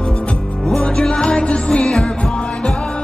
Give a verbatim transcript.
Would you like to see her?